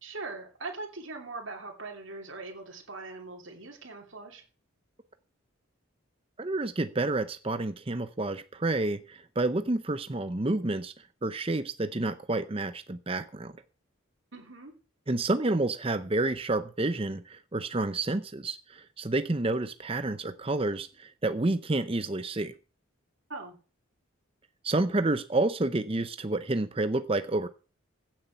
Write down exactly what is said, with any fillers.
Sure, I'd like to hear more about how predators are able to spot animals that use camouflage. Predators get better at spotting camouflage prey by looking for small movements or shapes that do not quite match the background. Mm-hmm. And some animals have very sharp vision or strong senses, so they can notice patterns or colors that we can't easily see. Oh, Some predators also get used to what hidden prey look like over